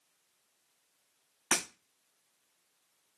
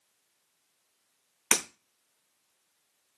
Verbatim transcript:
(no speech)